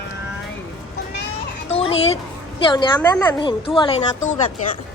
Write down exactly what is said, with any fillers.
ตู้นี้เดี๋ยวนี้แม่แหม่มเห็นทั่วเลยนะตู้แบบเนี้ย